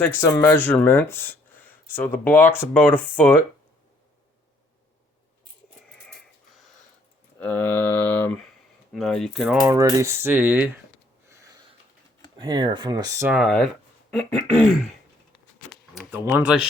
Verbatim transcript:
take some measurements. So the block's about a foot. Um, now you can already see here from the side, the ones I